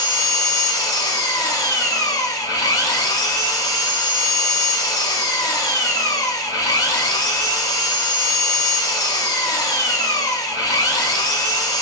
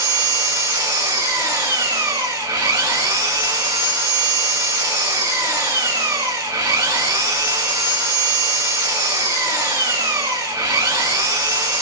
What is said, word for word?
(no speech)